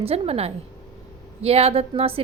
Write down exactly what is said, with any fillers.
व्यंजन बनाएं। यह आदत ना सिर्फ